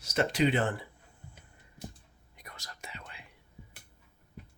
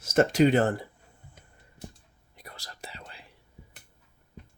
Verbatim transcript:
Step two done. It goes up that way.